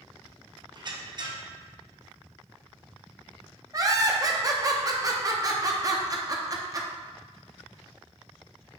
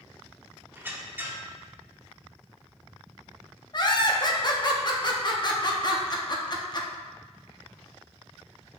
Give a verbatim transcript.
(no speech)